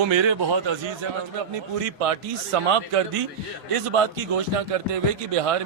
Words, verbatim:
वो मेरे बहुत अजीज हैं। मैं अपनी पूरी पार्टी समाप्त कर दी इस बात की घोषणा करते हुए कि बिहार